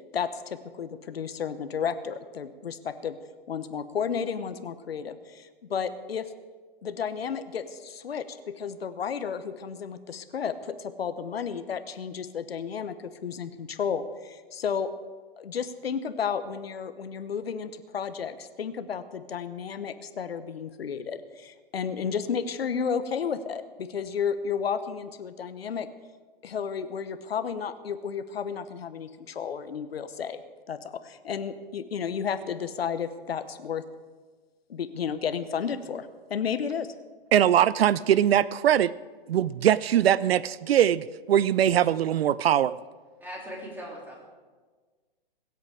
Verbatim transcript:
That's typically the producer and the director, their respective, one's more coordinating, one's more creative. But if the dynamic gets switched because the writer who comes in with the script puts up all the money, that changes the dynamic of who's in control. So just think about when you're when you're moving into projects, think about the dynamics that are being created, and and just make sure you're okay with it, because you're you're walking into a dynamic, Hillary, where you're probably not you're, where you're probably not going to have any control or any real say. That's all. And you you know you have to decide if that's worth be, you know getting funded for, and maybe it is. And a lot of times, getting that credit will get you that next gig where you may have a little more power. That's what I keep telling myself.